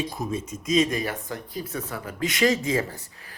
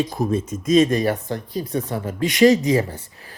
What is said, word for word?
kuvveti diye de yazsan kimse sana bir şey diyemez.